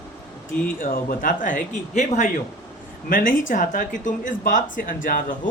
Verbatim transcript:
कि अ, बताता है कि हे भाइयों, मैं नहीं चाहता कि तुम इस बात से अनजान रहो